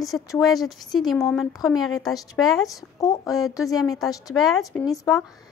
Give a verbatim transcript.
تتواجد في سيدي مومن بروميير ايطاج تباعت و دوزيام ايطاج تباعت. بالنسبه